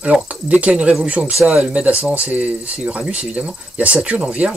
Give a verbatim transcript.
Alors, dès qu'il y a une révolution comme ça, le Médascendant, c'est Uranus, évidemment. Il y a Saturne en Vierge.